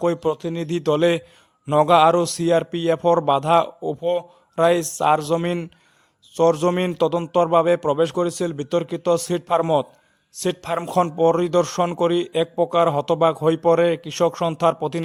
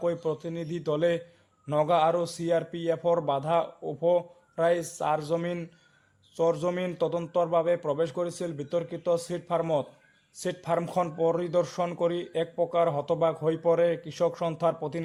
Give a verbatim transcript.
কৈ প্ৰতিনিধি দলে নগা আৰু চি আৰ পি এফৰ বাধা উফৰাই চাৰজমিন চৰজমিন তদন্তৰ বাবে প্ৰৱেশ কৰিছিল বিতৰ্কিত চিট ফাৰ্মত। চিট ফাৰ্মখন পৰিদৰ্শন কৰি এক প্ৰকাৰ হতবাক হৈ পৰে কৃষক সন্থাৰ প্ৰতিনিধি